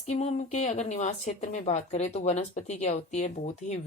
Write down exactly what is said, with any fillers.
Eskimo के अगर निवास क्षेत्र में बात करें तो वनस्पति क्या होती है, बहुत ही